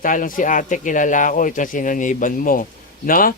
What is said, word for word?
Talong si ate, kilala ko itong sinaniban mo. No?